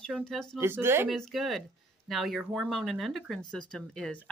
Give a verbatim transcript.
gastrointestinal system good. is good. Now your hormone and endocrine system is